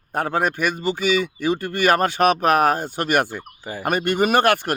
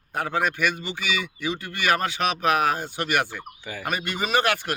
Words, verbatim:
তারপরে ফেসবুকে ইউটিউবে আমার সব ছবি আছে। আমি বিভিন্ন কাজ করি।